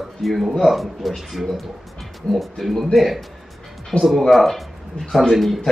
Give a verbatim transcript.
っていうのが僕は必要だと思ってるので、そこが完全に